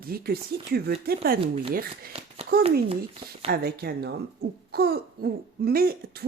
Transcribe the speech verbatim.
dit que si tu veux t'épanouir, communique avec un homme ou, co ou mets-toi